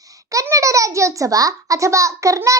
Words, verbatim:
ಕನ್ನಡ ರಾಜ್ಯೋತ್ಸವ ಅಥವಾ ಕರ್ನಾಟಕ